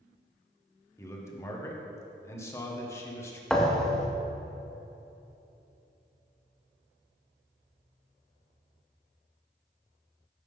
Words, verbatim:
He looked at Margaret and saw that she was